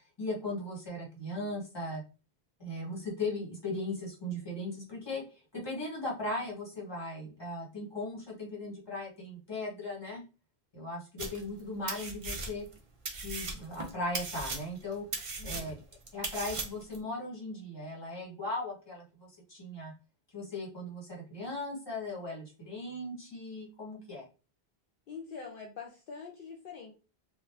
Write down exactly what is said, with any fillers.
ia quando você era criança? Eh, você teve experiências com diferentes? Porque dependendo da praia você vai, ah, tem concha, dependendo de praia tem pedra, né? Eu acho que depende muito do mar onde você, que a praia tá, né? Então, é, é a praia que você mora hoje em dia, ela é igual àquela que você tinha, que você ia quando você era criança, ou ela é diferente? Como que é? Então, é bastante diferente.